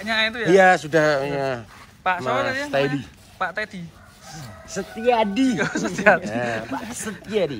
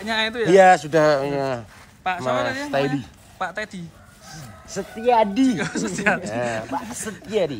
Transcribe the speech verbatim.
Itu ya? Iya, sudah ya. Pak siapa tadi namanya? Pak Teddy. Setiadi. Setiadi. Ya, Pak Setiadi.